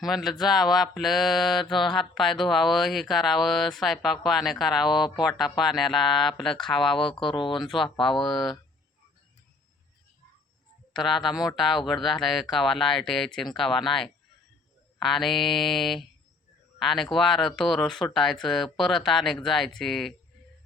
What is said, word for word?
म्हणलं जावं आपलं हातपाय धुवावं, हे करावं, स्वयंपाक पाणी करावं, पोटा पाण्याला आपलं खावावं करून झोपावं. तर आता मोठा अवघड झालंय, कवा लाईट यायची आणि कवा नाही. आणि अनेक वारं तोरं सुटायचं, परत अनेक जायचे.